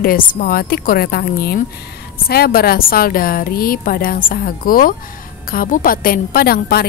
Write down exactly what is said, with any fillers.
Desmawati Koretangin. Saya berasal dari Padang Sago, Kabupaten Padang Pari.